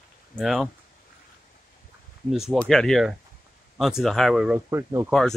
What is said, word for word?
You know, just walk out here onto the highway real quick. No cars.